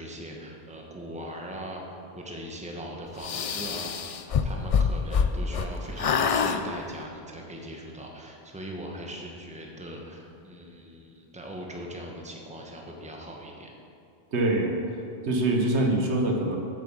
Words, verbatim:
一些呃古玩啊，或者一些老的房子啊，他们可能都需要非常高的代价才可以接触到，所以我还是觉得，嗯，在欧洲这样的情况下会比较好一点。对，就是就像你说的，可能